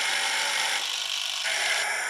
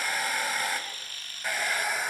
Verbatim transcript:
(no speech)